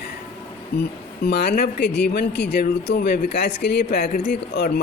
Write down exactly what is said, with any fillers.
मानव के जीवन की ज़रूरतों व विकास के लिए प्राकृतिक और